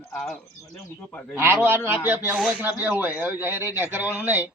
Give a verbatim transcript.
આ ભલે હું તો પાગલ હારો આ ના પે પે હોય ના પે હોય એ જાહેર ને કરવાનું નહીં